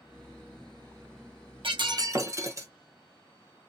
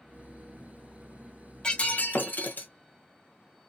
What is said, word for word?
(no speech)